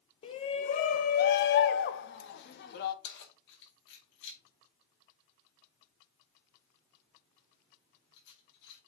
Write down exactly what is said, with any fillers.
(no speech)